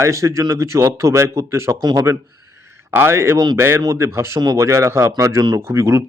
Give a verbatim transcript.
আইএসের জন্য কিছু অর্থ ব্যয় করতে সক্ষম হবেন। আয় এবং ব্যয়ের মধ্যে ভারসাম্য বজায় রাখা আপনার জন্য খুবই গুরুত্ব